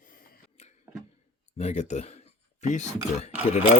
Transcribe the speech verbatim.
Now I get the piece to get it out.